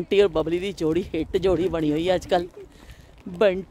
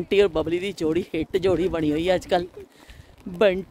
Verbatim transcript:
बंटी और बबली की जोड़ी हिट जोड़ी बनी हुई है अजकल। बंटी